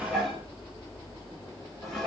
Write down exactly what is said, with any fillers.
(no speech)